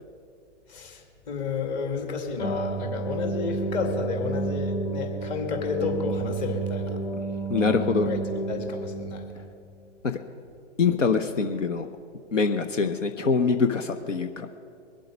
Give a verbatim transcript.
うーん、難しいな。なんか同じ深さで同じね、感覚でトークを話せるみたいななるほどのが一番大事かもしれない。なんかインタレスティングの面が強いんですね。興味深さっていうか。